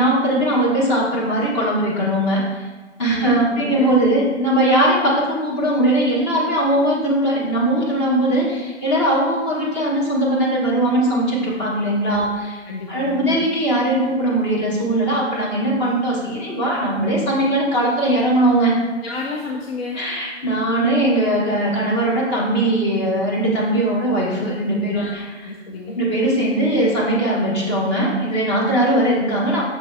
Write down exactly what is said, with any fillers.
நாற்பது பேர் அவங்களுக்கு சாப்பிடுற மாரி குழம்பு வைக்கணுங்க. அப்படிங்கும்போது நம்ம யாரையும் பக்கத்துல கூப்பிட முடியல. எல்லாருமே அவங்கவங்க திருவிழா நம்ம ஊர் திருவிழாங்கும்போது, எல்லாரும் அவங்கவங்க வீட்ல வந்து சொந்த பந்தங்கள் வருவாங்கன்னு சமைச்சுட்டு இருப்பாங்க இல்லைங்களா? அது கண்டிப்பாங்க. உதவிக்கு யாரையும் கூப்பிட முடியல சூழ்நிலை. அப்ப நாங்க என்ன பண்ணிட்டோம், சரி வா நம்மளே சமைக்கலாம்ன்னு களத்துல இறங்குனோங்க. யாரெல்லாம் சமைச்சீங்க? நானு, எங்க க கணவரோட தம்பி ரெண்டு தம்பியோட ஒய்ஃப் ரெண்டு ஆ பேரும். சரி, சரிங்க. ரெண்டு பேரும் சேர்ந்து சமைக்க ஆரம்பிச்சுட்டோங்க. இதுல என் நாத்தனாரும் வேற இருக்காங்க. நான்